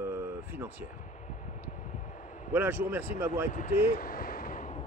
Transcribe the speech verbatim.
euh, financière. Voilà, je vous remercie de m'avoir écouté.